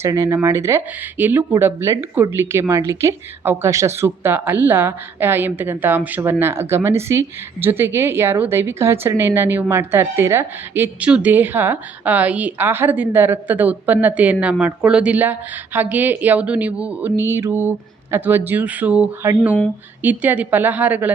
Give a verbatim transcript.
ಆಚರಣೆಯನ್ನು ಮಾಡಿದರೆ ಎಲ್ಲೂ ಕೂಡ ಬ್ಲಡ್ ಕೊಡಲಿಕ್ಕೆ ಮಾಡಲಿಕ್ಕೆ ಅವಕಾಶ ಸೂಕ್ತ ಅಲ್ಲ ಎಂಬತಕ್ಕಂಥ ಅಂಶವನ್ನು ಗಮನಿಸಿ. ಜೊತೆಗೆ ಯಾರು ದೈವಿಕ ಆಚರಣೆಯನ್ನು ನೀವು ಮಾಡ್ತಾ ಇರ್ತೀರಾ, ಹೆಚ್ಚು ದೇಹ ಈ ಆಹಾರದಿಂದ ರಕ್ತದ ಉತ್ಪನ್ನತೆಯನ್ನು ಮಾಡ್ಕೊಳ್ಳೋದಿಲ್ಲ. ಹಾಗೆ ಯಾವುದು ನೀವು ನೀರು ಅಥವಾ ಜ್ಯೂಸು, ಹಣ್ಣು ಇತ್ಯಾದಿ ಫಲಹಾರಗಳನ್ನು